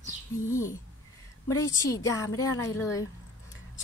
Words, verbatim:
นี่ไม่ได้ฉีดยาไม่ได้อะไรเลย